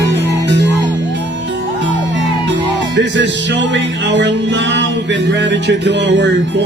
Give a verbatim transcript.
This is showing our love and gratitude to our